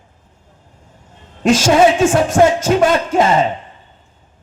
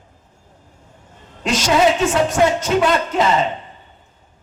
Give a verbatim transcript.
इस शहर की सबसे अच्छी बात क्या है?